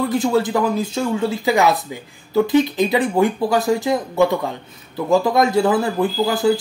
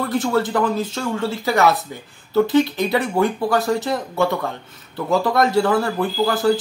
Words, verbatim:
কিছু বলছি তখন নিশ্চয়ই উল্টো দিক থেকে আসবে। তো ঠিক এইটারই বহিঃপ্রকাশ হয়েছে গতকাল। তো গতকাল যে ধরনের বহিঃপ্রকাশ হয়েছে